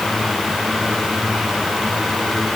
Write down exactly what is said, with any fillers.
(no speech)